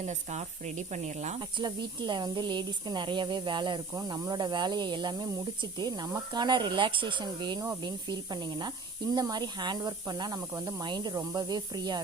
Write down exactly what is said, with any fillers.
இந்த scarf ready பண்ணிடலாம். ஆக்சுவலாக வீட்டில் வந்து லேடிஸ்க்கு நிறையவே வேலை இருக்கும். நம்மளோட வேலையை எல்லாமே முடிச்சுட்டு நமக்கான ரிலாக்ஸேஷன் வேணும் அப்படின்னு ஃபீல் பண்ணிங்கன்னா இந்த மாதிரி ஹேண்ட் ஒர்க் பண்ணால் நமக்கு வந்து மைண்டு ரொம்பவே ஃப்ரீயாக இருக்கும்.